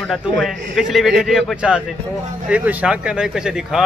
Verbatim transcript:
तू है पिछली वीडियो जो पूछा से ये कोई शाक करना है कुछ दिखा